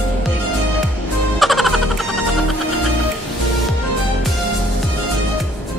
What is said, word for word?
(no speech)